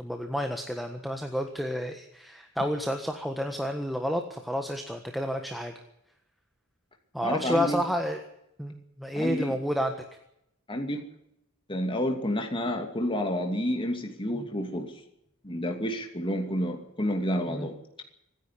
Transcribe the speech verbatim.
هما بالماينس كده، لما انت مثلا جاوبت اول سؤال صح وتاني سؤال غلط فخلاص قشطه انت كده مالكش حاجه. ما انا اعرفش بقى عندي صراحه ايه اللي عندي موجود عندك. عندي كان الاول كنا احنا كله على بعضيه ام سي كيو ترو فولس، ده وش كلهم كله كلهم كده على مم. بعضهم.